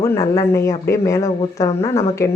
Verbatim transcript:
நல்லெண்ணெய் அப்படியே மேலே ஊற்றினோம்னா நமக்கு என்ன